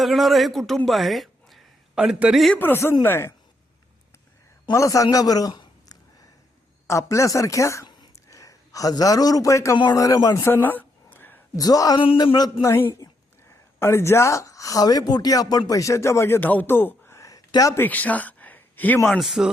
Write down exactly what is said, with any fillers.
लागणारं हे कुटुंब आहे आणि तरीही प्रसन्न आहे. मला सांगा बरं, आपल्यासारख्या हजारो रुपये कमावणाऱ्या माणसांना जो आनंद मिळत नाही आणि ज्या हवेपोटी आपण पैशाच्या मागे धावतो त्यापेक्षा ही माणसं